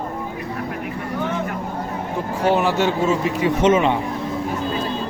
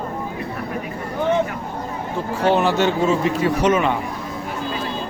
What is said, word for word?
দুঃখ, ওনাদের গরু বিক্রি হলো না।